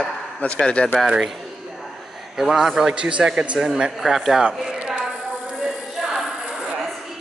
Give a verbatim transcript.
That's got a dead battery. It went on for like two seconds and then crapped out.